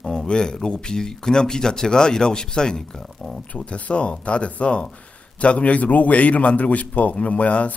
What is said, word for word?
어, 왜? 로그 B, 그냥 B 자체가 일하고 십사이니까. 어, 저 됐어. 다 됐어. 자, 그럼 여기서 로그 A를 만들고 싶어. 그러면 뭐야?